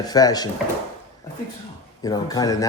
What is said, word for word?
fashion. I think so. You know, kind of